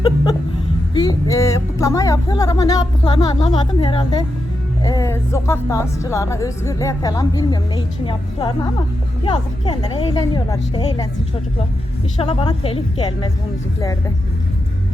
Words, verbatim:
bir e, kutlama yapıyorlar ama ne yaptıklarını anlamadım. Herhalde e, sokak dansçılarına, özgürlüğe falan, bilmiyorum ne için yaptıklarını ama yazık, kendileri eğleniyorlar işte, eğlensin çocuklar. İnşallah bana telif gelmez bu müziklerde.